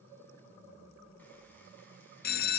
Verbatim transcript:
(no speech)